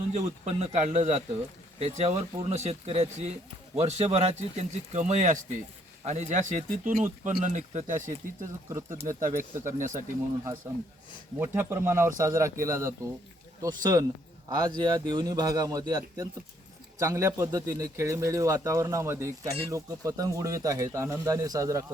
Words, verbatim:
जे उत्पन्न काढलं जातं त्याच्यावर पूर्ण शेतकऱ्याची वर्षभराची त्यांची कमाई असते आणि ज्या शेतीतून उत्पन्न निघतं त्या शेतीचं कृतज्ञता व्यक्त करण्यासाठी म्हणून हा सण मोठ्या प्रमाणावर साजरा केला जातो। तो सण आज या देवणी भागामध्ये अत्यंत चांगल्या पद्धतीने खेळीमेळी वातावरणामध्ये काही लोक पतंग उडवित आहेत, आनंदाने साजरा